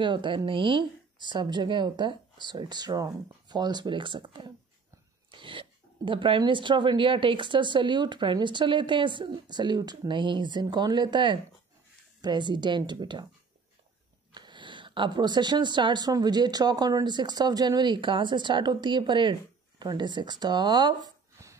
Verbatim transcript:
होता है नहीं, सब जगह होता है, सो इट्स रॉन्ग, फॉल्स भी लिख सकते हैं। The prime minister of India takes the solute, prime minister लेते हैं सल्यूट, नहीं, इस दिन कौन लेता है, प्रेसिडेंट बेटा। अ procession starts from Vijay Chowk on twenty six of January, कहाँ से स्टार्ट होती है परेड, ट्वेंटी सिक्स ऑफ